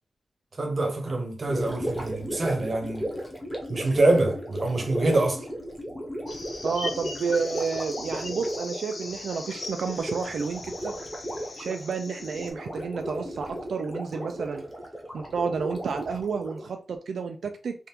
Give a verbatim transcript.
تصدق فكرة ممتازة أوي الفكرة دي وسهلة يعني، مش متعبة أو مش مجهدة أصلا. اه طب آه، يعني بص انا شايف ان احنا ناقشنا كام مشروع حلوين كده. شايف بقى ان احنا ايه محتاجين نتوسع اكتر وننزل مثلا نقعد انا وانت على القهوة ونخطط كده ونتكتك